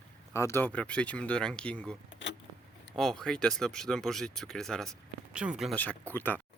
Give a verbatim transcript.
A dobra, przejdźmy do rankingu. O, hej Tesla, przyszedłem pożyczyć cukier zaraz. Czemu wyglądasz jak kuta?